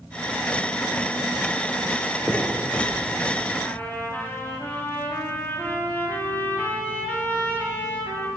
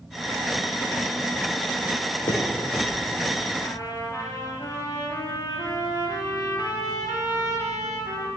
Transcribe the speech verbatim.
(no speech)